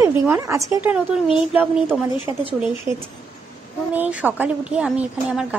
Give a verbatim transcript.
Everyone, আজকে একটা নতুন মিনি ব্লগ নিয়ে তোমাদের সাথে চলে এসেছি। প্রথমে সকালে উঠে আমি এখানে আমার